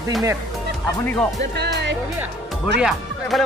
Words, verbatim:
Teammate, apa nih kok? Bodiah. Bodiah.